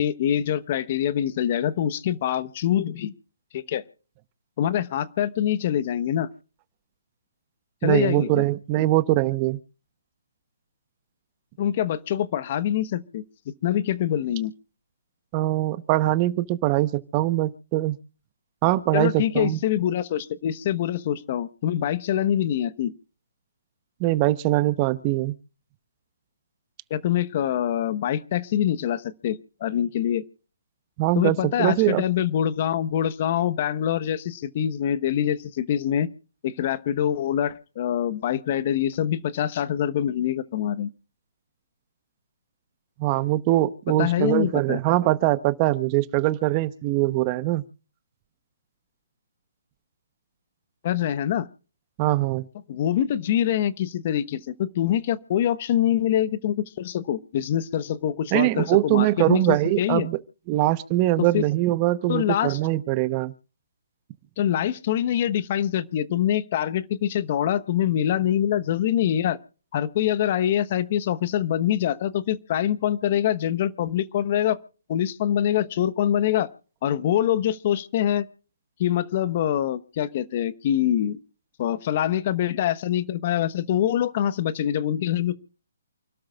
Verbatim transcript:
As और criteria भी निकल जाएगा, तो उसके बावजूद भी ठीक है तुम्हारे हाथ पैर तो नहीं चले जाएंगे ना? चले नहीं वो जाएंगे तो क्या? रहेंगे, नहीं वो तो रहेंगे। तुम क्या बच्चों को पढ़ा भी नहीं सकते? इतना भी कैपेबल नहीं हो? अ, पढ़ाने को तो पढ़ा ही सकता हूँ बट, हाँ पढ़ा ही चलो ठीक सकता है, हूँ। इससे भी बुरा सोचते इससे बुरा सोचता हूँ, तुम्हें बाइक चलानी भी नहीं आती? नहीं बाइक चलाने तो आती है। क्या तुम एक बाइक टैक्सी भी नहीं चला सकते अर्निंग के लिए? हाँ तुम्हें कर पता सकते है आज वैसे के अब। टाइम पे गुड़गांव गुड़गांव बैंगलोर जैसी सिटीज में, दिल्ली जैसी सिटीज में एक रैपिडो, ओला, बाइक राइडर, ये सब भी पचास साठ हजार रुपये महीने का कमा रहे हैं। हाँ वो तो, वो पता है या स्ट्रगल नहीं कर रहे पता? हैं, हाँ पता है पता है मुझे, स्ट्रगल कर रहे हैं इसलिए हो रहा है ना। कर रहे हैं ना? हाँ हाँ। तो वो भी तो जी रहे हैं किसी तरीके से, तो तुम्हें क्या कोई ऑप्शन नहीं मिलेगा कि तुम कुछ कर सको, बिजनेस कर सको, कुछ नहीं और नहीं कर वो सको? तो मैं मार्केट में करूंगा किसी ही, का यही है। अब लास्ट में तो अगर फिर नहीं होगा तो तो मुझे करना लास्ट ही पड़ेगा। तो लाइफ थोड़ी ना ये डिफाइन करती है, तुमने एक टारगेट के पीछे दौड़ा, तुम्हें मिला नहीं मिला जरूरी नहीं है यार। हर कोई अगर आईएएस आईपीएस ऑफिसर बन ही जाता तो फिर क्राइम कौन करेगा, जनरल पब्लिक कौन रहेगा, पुलिस कौन बनेगा, चोर कौन बनेगा? और वो लोग जो सोचते हैं कि मतलब अ, क्या कहते हैं कि फ- फलाने का बेटा ऐसा नहीं कर पाया वैसा, तो वो लोग कहाँ से बचेंगे जब उनके घर में